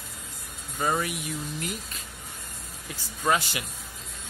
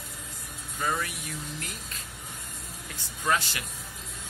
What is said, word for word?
very unique expression